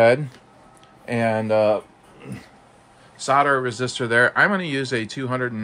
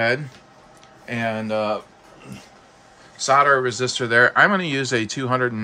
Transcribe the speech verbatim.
and uh, solder resistor there. I'm going to use a two hundred